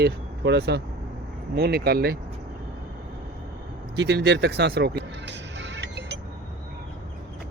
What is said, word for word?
थोड़ा सा मुंह निकाल ले। कितनी देर तक सांस रोक ले?